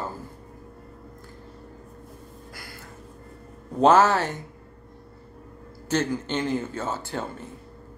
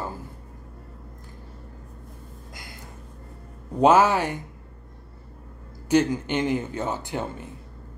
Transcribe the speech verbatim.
Um, why didn't any of y'all tell me